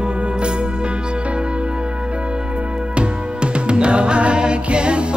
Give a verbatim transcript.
Now I can't